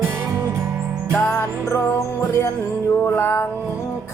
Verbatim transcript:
การโรงเรียนอยู่หลัง